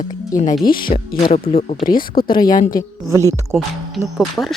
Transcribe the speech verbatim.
І навіщо я роблю обрізку троянди влітку? Ну, по-перше,